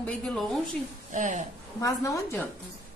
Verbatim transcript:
bem de longe, é. Mas não adianta.